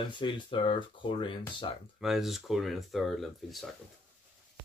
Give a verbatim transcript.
Linfield third, Coleraine second. Mine is Coleraine third, Linfield second.